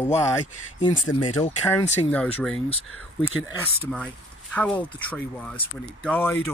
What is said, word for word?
away into the middle, counting those rings, we can estimate how old the tree was when it died,